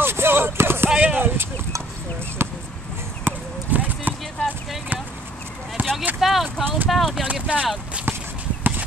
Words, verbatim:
Alright, so you get past, there you go. If y'all get fouled, call a foul if y'all get fouled.